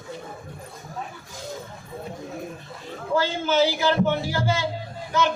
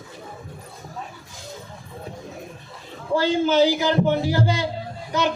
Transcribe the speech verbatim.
ਕੋਈ ਮਾਈ ਕਰ ਪਾਉਂਦੀ ਆ ਵੇ